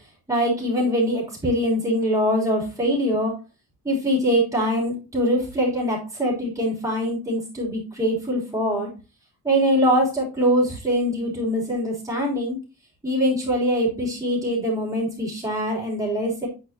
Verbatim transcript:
Like even when experiencing loss or failure, if we take time to reflect and accept, you can find things to be grateful for. When I lost a close friend due to misunderstanding, eventually I appreciated the moments we share and the lesson